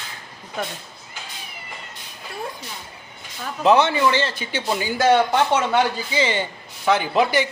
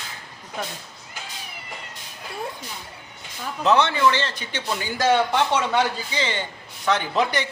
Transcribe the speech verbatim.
பவானியோடைய சித்தி பொண்ணு. இந்த பாப்பாவோட மேரேஜுக்கு சாரி பர்த்டே